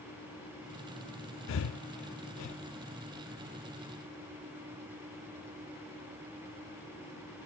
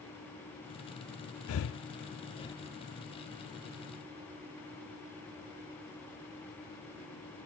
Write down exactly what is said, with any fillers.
(no speech)